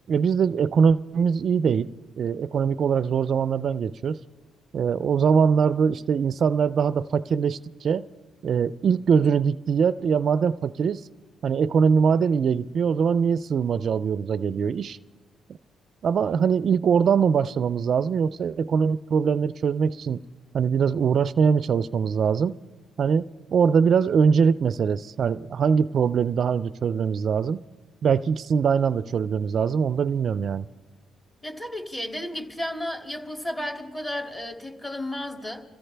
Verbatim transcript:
E biz de ekonomimiz iyi değil. E, ekonomik olarak zor zamanlardan geçiyoruz. E, o zamanlarda işte insanlar daha da fakirleştikçe e, ilk gözünü diktiği yer ya madem fakiriz hani ekonomi madem iyiye gitmiyor o zaman niye sığınmacı alıyoruz'a geliyor iş. Ama hani ilk oradan mı başlamamız lazım yoksa ekonomik problemleri çözmek için hani biraz uğraşmaya mı çalışmamız lazım? Hani orada biraz öncelik meselesi. Hani hangi problemi daha önce çözmemiz lazım? Belki ikisini de aynı anda çözmemiz lazım. Onu da bilmiyorum yani. Ya tabii ki dediğim gibi planla yapılsa belki bu kadar e, tek kalınmazdı.